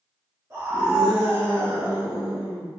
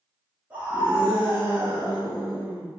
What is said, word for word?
Wow.